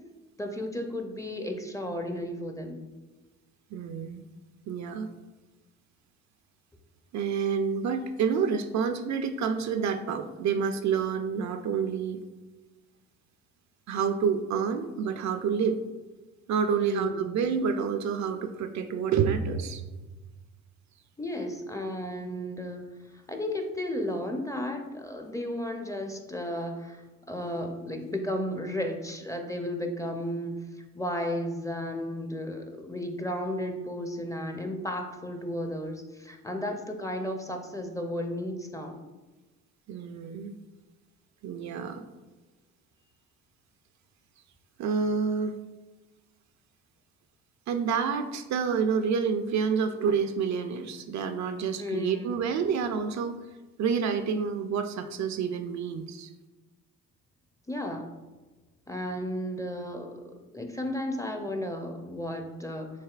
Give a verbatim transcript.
The future could be extraordinary for them. Hmm. Yeah. And but you know, responsibility comes with that power. They must learn not only how to earn, but how to live. Not only how to Hmm. build, but also how to protect what matters. Yes, and uh, I think if they learn that, uh, they won't just uh, uh, like become rich. Uh, they will become wise and uh, very grounded person and impactful to others. And that's the kind of success the world needs now. Hmm. Yeah. Uh, and that's the you know real influence of today's millionaires. They are not just creating Hmm. wealth; they are also rewriting what success even means. Yeah, and uh, like sometimes I wonder what. Uh,